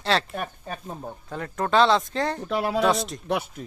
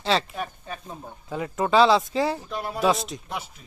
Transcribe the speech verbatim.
এক এক নম্বর। তাহলে টোটাল আজকে দশটি দশটি